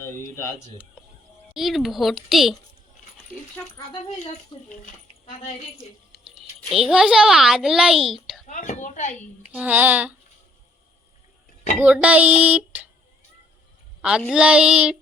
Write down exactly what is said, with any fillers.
ইট আছে, ইট ভর্তি, ইট সব কাদা হয়ে যাচ্ছে তো, কাদায় রেখে এগুলো সব আদলা ইট, সব গোটা ইট। হ্যাঁ গোটা ইট, আদলা ইট।